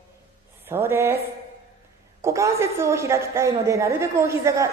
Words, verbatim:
そうです。股関節を開きたいので、なるべくお膝が